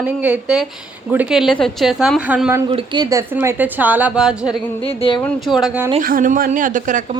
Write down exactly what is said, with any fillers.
Morning అయితే గుడికి వెళ్ళేసి వచ్చేసాం. హనుమాన్ గుడికి దర్శనం అయితే చాలా బాగా జరిగింది. దేవుని చూడగానే హనుమాన్ని అదొక రకమైన